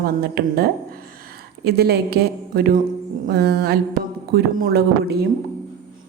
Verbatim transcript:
വന്നിട്ടുണ്ട്. ഇതിലേക്ക് ഒരു അല്പം കുരുമുളക് പൊടിയും